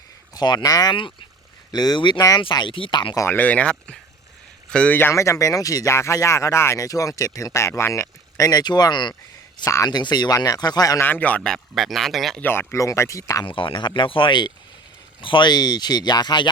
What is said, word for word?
ขอดน้ำหรือวิทน้ำใส่ที่ต่ำก่อนเลยนะครับคือยังไม่จำเป็นต้องฉีดยาฆ่าหญ้าก็ได้ในช่วง เจ็ดถึงแปด วันเนี่ยในช่วง สามถึงสี่ วันเนี่ยค่อยๆเอาน้ำหยอดแบบแบบน้ำตรงนี้หยอดลงไปที่ต่ำก่อนนะครับแล้วค่อยค่อยฉีดยาฆ่าหญ้า